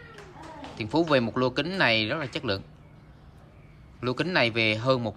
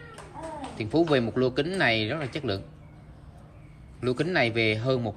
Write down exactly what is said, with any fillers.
Tiền Phú về một lô kính này rất là chất lượng. Lô kính này về hơn một